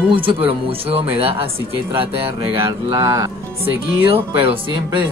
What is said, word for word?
mucho, pero mucho de humedad, así que trate de regarla seguido, pero siempre